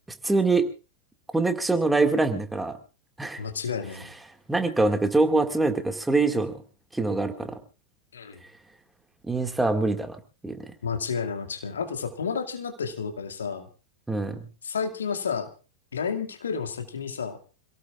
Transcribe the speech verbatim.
普通にコネクションのライフラインだから、間違いないね。何かをなんか情報を集めるというか、それ以上の機能があるから、インスタは無理だなっていうね。間違いない間違いない。あとさ、友達になった人とかでさ、うん。最近はさ、ライン 聞くよりも先にさ、